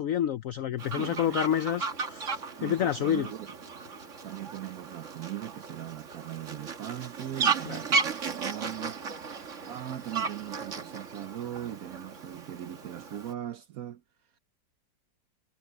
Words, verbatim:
subiendo, pues a la que empecemos a colocar mesas, empiezan a subir. También tenemos la comida, que será la carne de elefante, ah, también tenemos el presentador, y tenemos el que dirige la subasta.